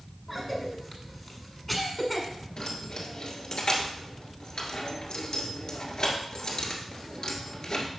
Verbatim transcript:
(no speech)